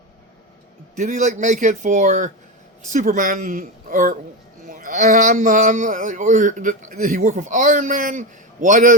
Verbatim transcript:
Did he like make it for Superman or? I'm. I'm. Or did he work with Iron Man? Why did